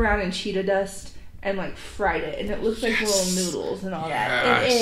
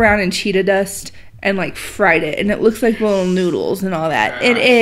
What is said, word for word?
around in cheetah dust and like fried it, and it looks like little noodles and all that. Yes. And it